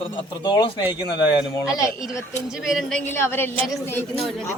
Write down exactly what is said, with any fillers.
അത്രത്തോളം സ്നേഹിക്കുന്നുണ്ടായാലും അല്ല ഇരുപത്തിയഞ്ച് പേരുണ്ടെങ്കിൽ അവരെല്ലാരും സ്നേഹിക്കുന്നവരുണ്ട്.